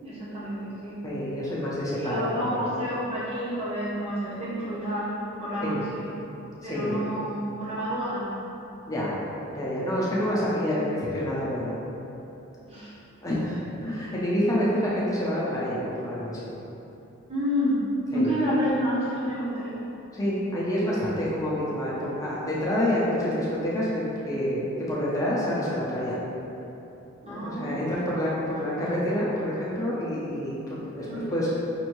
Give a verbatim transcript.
exactamente, sí. Eh, yo soy más de ese Sí, no palo. no sé, un bañito, a ver, nos apetecemos soltar por algo, Sí, sí, pero sí, no por la madrugada no. ya, ya, ya. No, es que no vas a pillar en principio nada bueno. En Ibiza a veces la gente se va a la playa por la noche. Mm, nunca he Sí, ido a la playa, por la noche también me gustaría. sí, allí es bastante como habitual. Por ah, de entrada hay muchas discotecas que que que por detrás sales a la playa. O Ah, sea, entras por la por la carretera, por ejemplo, y y pu después puedes